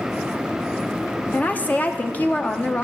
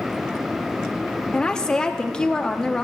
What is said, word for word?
And I say I think you are on the wrong